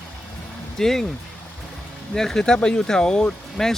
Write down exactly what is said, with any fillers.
จริงเนี่ยคือถ้าไปอยู่แถวแม่